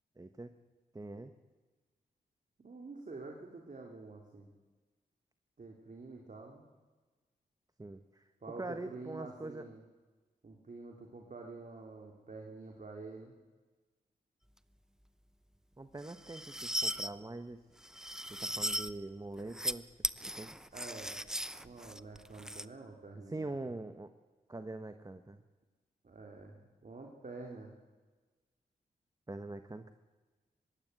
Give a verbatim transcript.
Eita, quem é? Não, não sei, vai que tu tem algum assim. Tem primo e tal. Sim. Pra outro Compraria, tipo, primo, umas coisas. assim, um primo, tu compraria uma perninha pra ele. Uma perna tem que comprar, mas você tá falando de muleta. É, uma mecânica, né? Uma Sim, perninha. um, um- cadeira mecânica. É, uma perna. Perna mecânica.